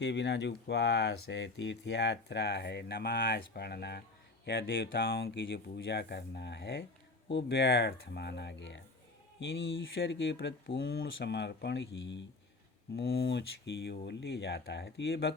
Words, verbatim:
के बिना जो उपवास है, तीर्थ यात्रा है, नमाज पढ़ना या देवताओं की जो पूजा करना है वो व्यर्थ माना गया। यानी ईश्वर के प्रति पूर्ण समर्पण ही मोक्ष की ओर ले जाता है। तो ये भक्त